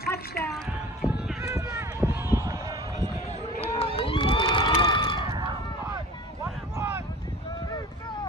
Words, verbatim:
Touchdown.